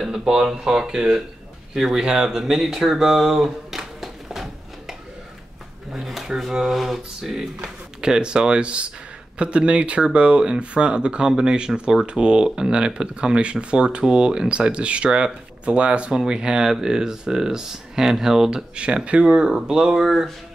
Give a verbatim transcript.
In the bottom pocket, here we have the mini turbo. Mini turbo, let's see. Okay, so I put the mini turbo in front of the combination floor tool, and then I put the combination floor tool inside the strap. The last one we have is this handheld shampooer or blower.